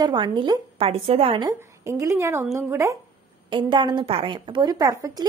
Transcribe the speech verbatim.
വണ്ണിൽ പഠിച്ചതാണ് എങ്കിലും ഞാൻ ഒന്നും കൂടെ എന്താണെന്ന് പറയാം. അപ്പോൾ ഒരു പെർഫെക്റ്റ്ലി